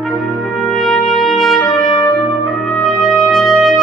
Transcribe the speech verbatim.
(no speech)